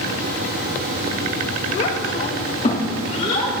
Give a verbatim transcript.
Huh?